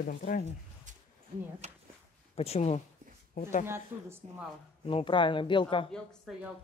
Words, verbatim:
Правильно? Нет. Почему? Вот так. Я оттуда снимала. Ну правильно, белка. А, белка стояла.